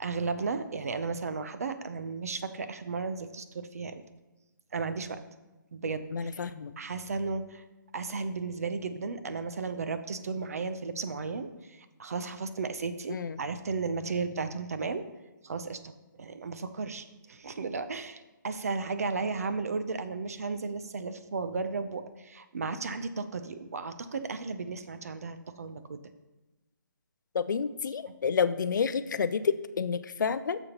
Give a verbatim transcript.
اغلبنا يعني انا مثلا واحده انا مش فاكره اخر مره نزلت ستور فيها امتى. انا ما عنديش وقت بجد. ما انا فاهمه. حاسه انه اسهل بالنسبه لي جدا. انا مثلا جربت ستور معين في لبس معين، خلاص حفظت مقاساتي، مم. عرفت ان الماتيريال بتاعتهم تمام، خلاص قشطه يعني ما بفكرش. اسهل حاجه عليا هعمل اوردر، انا مش هنزل لسه الف واجرب و... ما عادش عندي الطاقه دي، واعتقد اغلب الناس ما عادش عندها الطاقه والمجهود ده. طب انتي لو دماغك خدتك انك فعلا